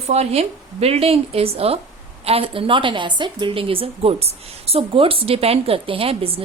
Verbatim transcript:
for him building is a not an asset, building is a goods. So goods depend करते हैं business